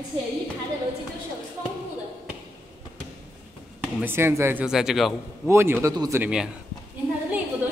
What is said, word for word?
而且一排的楼梯都是有窗户的。我们现在就在这个蜗牛的肚子里面。